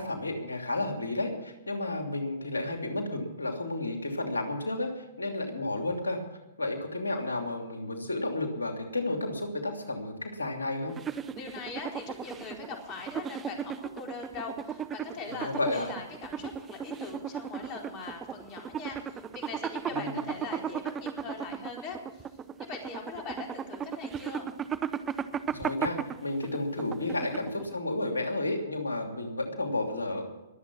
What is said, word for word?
phản biện nghe khá là hợp lý đấy, nhưng mà mình thì lại hay bị mất hứng là không có nghĩ cái phần làm hôm trước á, nên lại bỏ luôn cơ. Vậy có cái mẹo nào mà mình muốn giữ động lực và cái kết nối cảm xúc với tác phẩm một cách dài ngày không? Điều này á, thì rất nhiều người phải gặp phải đó, nên bạn không có cô đơn đâu. Bạn có thể là Đúng thực vậy. hiện lại cái cảm xúc hoặc là ý tưởng sau mỗi lần mà phần nhỏ nha. Việc này sẽ giúp cho bạn có thể là dễ bắt nhịp thở lại hơn đó. Như vậy thì không biết là bạn đã từng thử cách này chưa? Rồi nha, mình thì từng thử ghi lại cảm xúc sau mỗi buổi vẽ rồi ấy, nhưng mà mình vẫn thường bỏ dở.